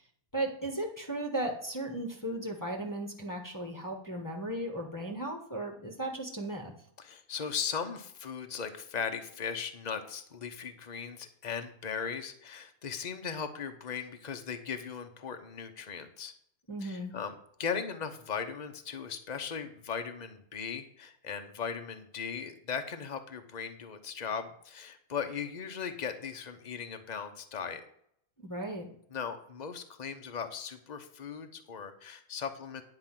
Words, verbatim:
But is it true that certain foods or vitamins can actually help your memory or brain health, or is that just a myth? So some foods like fatty fish, nuts, leafy greens, and berries, they seem to help your brain because they give you important nutrients. Hmm. Um, getting enough vitamins too, especially vitamin B and vitamin D, that can help your brain do its job, but you usually get these from eating a balanced diet. Right. Now, most claims about superfoods or supplements